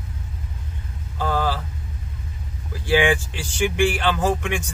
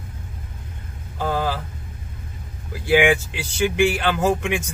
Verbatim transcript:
Uh, but yeah, it's, it should be, I'm hoping it's